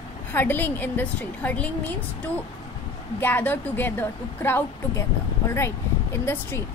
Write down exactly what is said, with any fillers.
huddling in the street. Huddling means to gather together, to crowd together, all right, in the street.